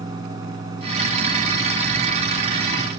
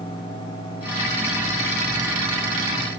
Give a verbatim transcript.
(no speech)